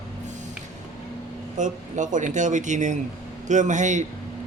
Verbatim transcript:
ปุ๊บเรากด enter ไปอีกทีนึงเพื่อไม่ให้